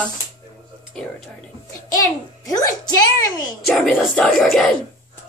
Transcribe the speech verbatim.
You're retarded. And who is Jeremy? Jeremy the Stalker again!